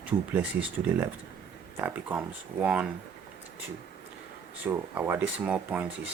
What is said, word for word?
two places to the left. That becomes one, two. So our decimal point is